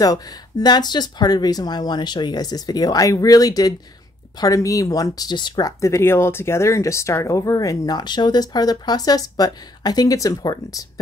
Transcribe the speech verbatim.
So that's just part of the reason why I want to show you guys this video. I really did, part of me wanted to just scrap the video altogether and just start over and not show this part of the process, but I think it's important.